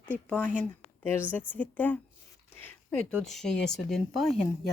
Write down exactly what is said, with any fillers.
Цей пагін теж зацвіте. Ну і тут ще є один пагін.